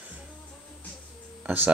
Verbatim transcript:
Asal